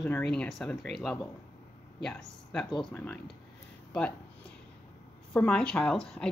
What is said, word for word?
are reading at a seventh grade level. Yes, that blows my mind. But for my child, I